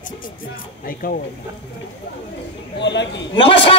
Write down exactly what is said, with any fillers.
नमस्कार.